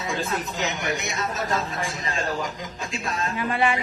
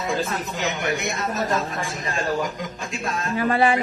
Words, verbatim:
Nga malalim.